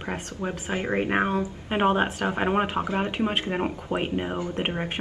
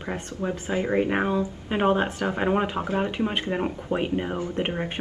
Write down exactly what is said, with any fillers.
press website right now and all that stuff. I don't want to talk about it too much because I don't quite know the direction